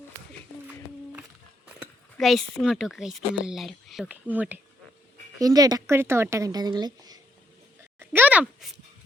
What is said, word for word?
Guys ഇങ്ങോട്ട് നോക്ക് guys, നിങ്ങളെല്ലാവരും ഓക്കെ ഇങ്ങോട്ട്. എൻ്റെ ഇടയ്ക്കൊരു തോട്ടം കണ്ടോ നിങ്ങൾ? ഗൗതം